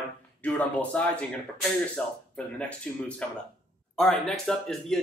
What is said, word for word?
do it on both sides, and you're going to prepare yourself for the next two moves coming up. All right, next up is the